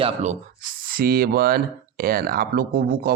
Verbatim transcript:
आप लोग seven N आप लोग को बुक